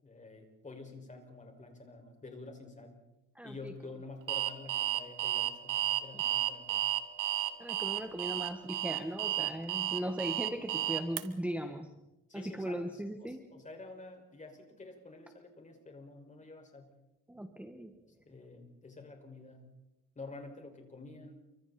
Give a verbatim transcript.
eh, pollo sin sal, como a la plancha nada más, verduras sin sal. Ah, Y yo yo rico. nomás puedo darle la comida de ella de esa de esa manera, no otra forma. Ah, como una comida más ligera, ¿no? O sea, no sé, hay gente que se cuida, digamos. Sí, Así sí, como lo exacto. sí, sí, O s o sí. sea, era una ya si tú quieres ponerle sal, le ponías, pero no no no lleva sal. Okey. Este, esa era la comida. Normalmente lo que comían.